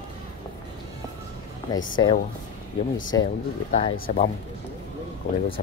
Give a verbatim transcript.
Này sale giống như sale nước rửa tay xà bông, còn đây là xà